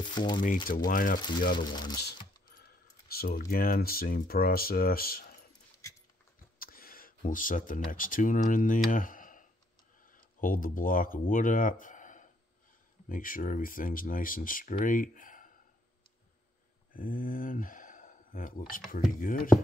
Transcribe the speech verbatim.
for me to line up the other ones. So again, same process. We'll set the next tuner in there, hold the block of wood up, make sure everything's nice and straight, and that looks pretty good.